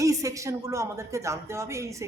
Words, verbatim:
এই সেকশনগুলো আমাদেরকে জানতে হবে। এই